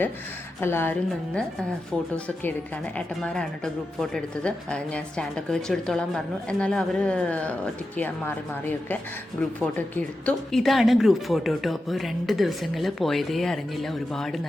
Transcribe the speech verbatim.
എല്ലാവരും നിന്ന് ഫോട്ടോസൊക്കെ എടുക്കുകയാണ്. ഏട്ടന്മാരാണ് കേട്ടോ ഗ്രൂപ്പ് ഫോട്ടോ എടുത്തത്. ഞാൻ സ്റ്റാൻഡൊക്കെ വെച്ചെടുത്തോളാൻ പറഞ്ഞു, എന്നാലും അവർ ഒറ്റയ്ക്ക് മാറി മാറിയൊക്കെ ഗ്രൂപ്പ് ഫോട്ടോ ഒക്കെ എടുത്തു. ഇതാണ് ഗ്രൂപ്പ് ഫോട്ടോ കേട്ടോ. അപ്പോൾ രണ്ട് ദിവസങ്ങൾ പോയതേ അറിഞ്ഞില്ല. ഒരുപാട്